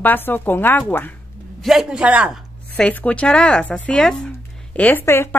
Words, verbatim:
Vaso con agua. Seis cucharadas. Seis cucharadas, así ah. es. Este es para